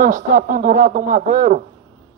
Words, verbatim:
Está pendurado no madeiro.